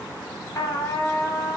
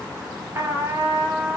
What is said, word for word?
(no speech)